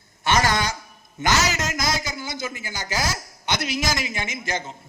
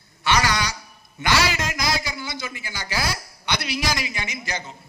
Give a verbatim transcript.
ஆனா நாயுடு நாயக்கர்லாம் சொன்னீங்கன்னாக்க அது விஞ்ஞானி விஞ்ஞானின்னு கேட்கும்.